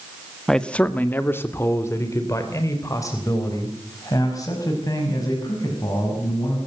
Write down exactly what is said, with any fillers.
I had certainly never supposed that he could by any possibility have such a thing as a cricket ball in one